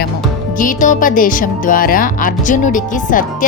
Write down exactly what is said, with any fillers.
గీతోపదేశం ద్వారా అర్జునుడికి సత్య